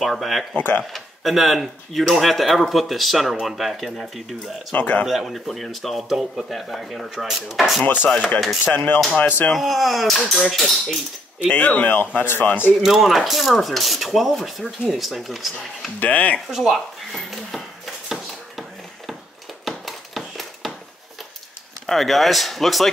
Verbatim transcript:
bar back. Okay. And then you don't have to ever put this center one back in after you do that. So okay. remember that when you're putting your install, don't put that back in or try to. And what size you got here? ten mil, I assume? Uh, I think we're actually at eight. Eight, eight mil. mil. That's fun. Eight mil, and I can't remember if there's twelve or thirteen of these things in this thing. Dang. There's a lot. All right, guys. Looks like